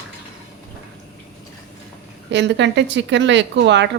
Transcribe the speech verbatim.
ఎందుకంటే చికెన్లో ఎక్కువ వాటర్